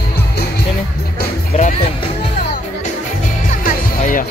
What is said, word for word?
Sini. Berapa? Oh iya.